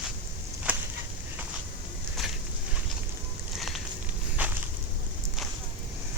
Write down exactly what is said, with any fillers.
(no speech)